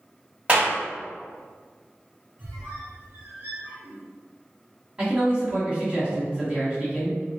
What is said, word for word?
I can only support your suggestion, said the Archdeacon.